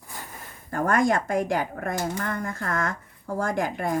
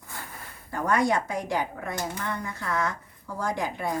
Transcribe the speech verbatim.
แต่ว่าอย่าไปแดดแรงมากนะคะเพราะว่าแดดแรง